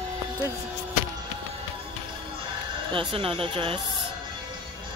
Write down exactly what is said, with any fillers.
That's another dress.